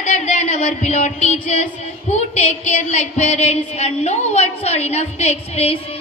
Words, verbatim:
Other than our beloved teachers who take care like parents and know words are enough to express